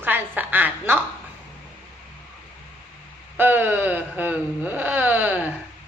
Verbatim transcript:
คันสะอาดเนาะเออเฮ้อ